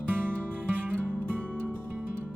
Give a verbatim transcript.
(no speech)